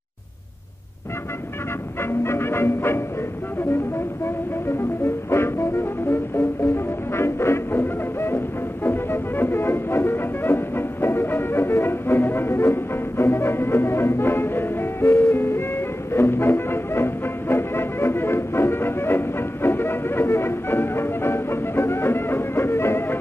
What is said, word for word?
(no speech)